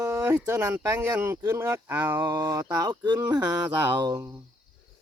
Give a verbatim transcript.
ơi cho nàn tăng nhân cứ nước ảo táo cứ hà giàu